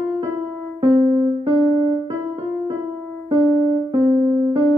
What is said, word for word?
(no speech)